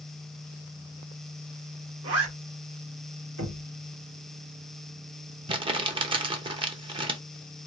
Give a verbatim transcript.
(no speech)